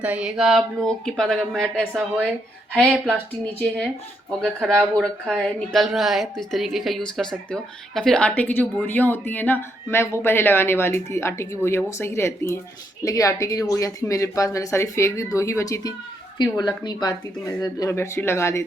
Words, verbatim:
बताइएगा आप लोग के पास अगर मैट ऐसा हो है, प्लास्टिक नीचे है और अगर ख़राब हो रखा है, निकल रहा है, तो इस तरीके का यूज़ कर सकते हो। या फिर आटे की जो बोरियां होती हैं ना, मैं वो पहले लगाने वाली थी, आटे की बोरियां वो सही रहती हैं, लेकिन आटे की जो बोरियां थी मेरे पास, मैंने सारी फेंक दी, दो ही बची थी, फिर वो लग नहीं पाती, तो मैं बेडशीट लगा देती।